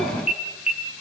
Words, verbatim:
(no speech)